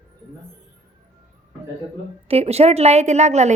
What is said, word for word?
ते शर्टला आहे ते लागला